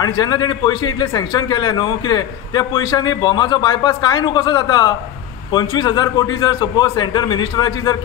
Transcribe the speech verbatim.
आनी जेन्ना तेणी पयशे इतले सँक्शन केले न्हू कितें त्या पयशांनी बोमाचो बायपास कांय न्हू कसो जाता। पंचवीस हजार कोटी जर सपोज सेंटर मिनिस्टराची जर